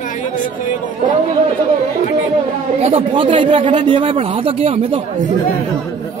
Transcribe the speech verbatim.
तो पोतरा इतना कटा दिए भाई बढ़ा तो क्या हमें तो